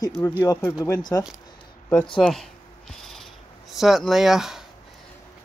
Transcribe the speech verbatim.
keep the review up over the winter, but uh, certainly uh,